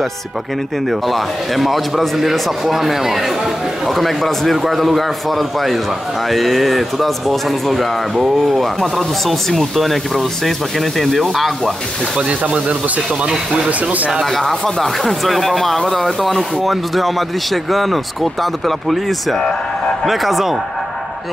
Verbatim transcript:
Pra quem não entendeu. Olha lá, é mal de brasileiro essa porra mesmo, ó. Olha como é que brasileiro guarda lugar fora do país, ó. Aê, todas as bolsas nos lugares, boa. Uma tradução simultânea aqui pra vocês, pra quem não entendeu, água. Eles podem estar mandando você tomar no cu e você não sabe. É, na garrafa d'água. Você vai comprar uma água, vai tomar no cu. O ônibus do Real Madrid chegando, escoltado pela polícia. Né, Casão?